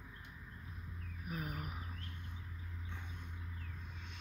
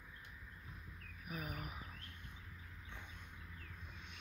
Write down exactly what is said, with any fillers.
Oh.